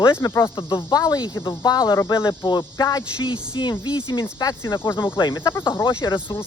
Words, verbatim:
Колись ми просто довбали їх і довбали, робили по п'ять, шість, сім, вісім інспекцій на кожному клеймі. Це просто гроші, ресурс